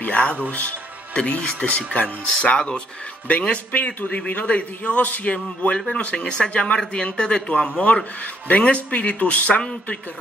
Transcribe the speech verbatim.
golpeados, tristes y cansados. Ven, Espíritu Divino de Dios, y envuélvenos en esa llama ardiente de tu amor. Ven, Espíritu Santo, y que